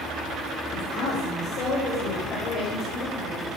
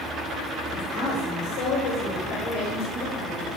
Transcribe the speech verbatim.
Awesome. So is your preparation.